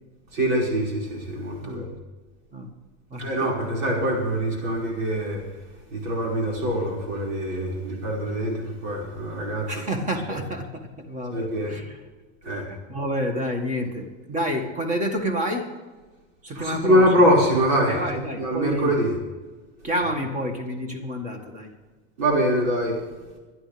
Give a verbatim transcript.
Sì, lei sì, sì, sì, sì, molto bene. Ah, eh no, perché sai, poi rischio anche che, di trovarmi da solo, fuori di, di perdere dentro, poi una ragazza. Vabbè. Che, eh. Vabbè, dai, niente. Dai, quando hai detto che vai? Settimana, Settimana prossima, prossima, dai, vai, dai, dal mercoledì. Chiamami poi che mi dici com'è andata, dai. Va bene, dai.